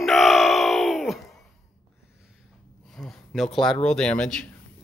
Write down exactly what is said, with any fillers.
No! No collateral damage.